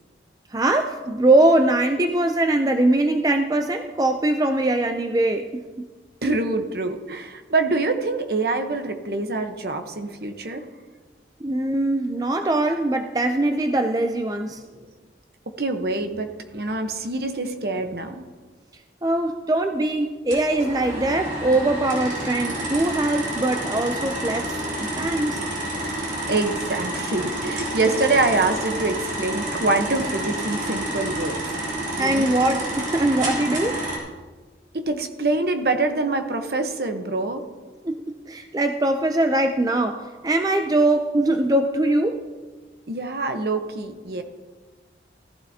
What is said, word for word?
Huh? Bro, ninety percent and the remaining ten percent copy from A I anyway. True, true. But do you think A I will replace our jobs in future? Mm, not all, but definitely the lazy ones. Okay, wait, but you know, I'm seriously scared now. Oh, don't be. A I is like that overpowered friend who helps but also flex sometimes. Exactly. Yesterday I asked it to explain quantum physics in simple words. And what and what you do? It explained it better than my professor, bro. Like professor right now. Am I joke joke to you? Yeah, low key, yeah.